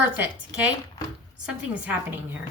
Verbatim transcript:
Perfect, okay? Something is happening here.